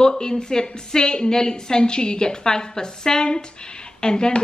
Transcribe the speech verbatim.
in say Nelly Senchi, you get five percent, and then